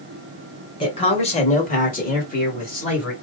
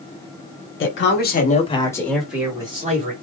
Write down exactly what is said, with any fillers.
Yet Congress had no power to interfere with slavery